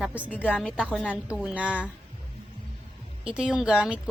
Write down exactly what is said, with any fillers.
Tapos gagamit ako ng tuna. Ito yung gamit ko